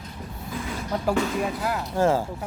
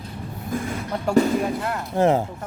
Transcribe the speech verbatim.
มันตรงเกียร์ช้าเออ